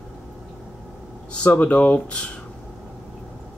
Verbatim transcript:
subadult